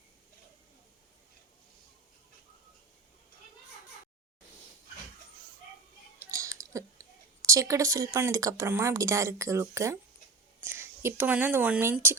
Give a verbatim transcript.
Checked fill பண்ணதுக்கப்புறமா இப்படி தான் இருக்குது லுக்கு. இப்போ வந்து அந்த ஒன் இன்ச்சுக்கு